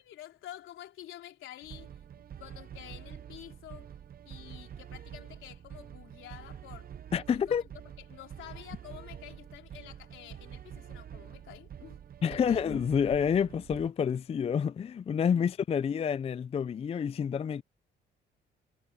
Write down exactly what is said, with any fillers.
Vieron todo cómo es que yo me caí cuando caí en el piso y que prácticamente quedé como bugueada por porque no sabía cómo me caí. Yo estaba en, la, eh, en el piso, sino cómo me caí. Sí, a mí me pasó algo parecido. Una vez me hizo una herida en el tobillo y sin darme